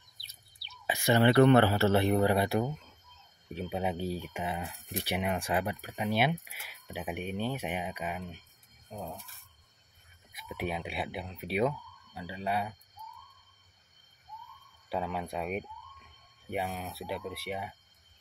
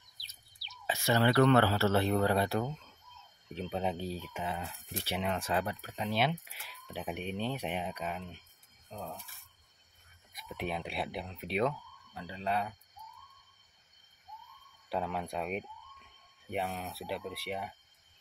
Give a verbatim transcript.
Assalamualaikum warahmatullahi wabarakatuh. Jumpa lagi kita di channel Sahabat Pertanian. Pada kali ini saya akan oh, seperti yang terlihat dalam video adalah tanaman sawit yang sudah berusia